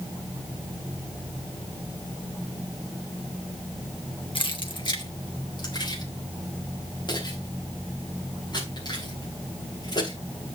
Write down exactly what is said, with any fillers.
(no speech)